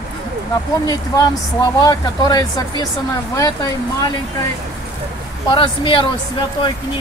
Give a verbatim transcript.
напомнить вам слова, которые записаны в этой маленькой по размеру святой книге.